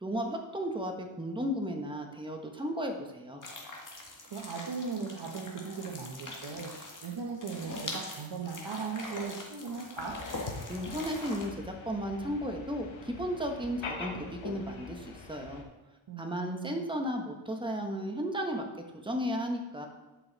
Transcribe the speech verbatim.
농업 협동조합의 공동구매나 대여도 참고해 보세요. 제가 아주인으로 작은 그림들을 만들 때 인터넷에 있는 제작 방법만 따라해도 충분할까? 인터넷에 있는 제작법만 참고해도 기본적인 자동 도비기는 만들 수 있어요. 다만 센서나 모터 사양을 현장에 맞게 조정해야 하니까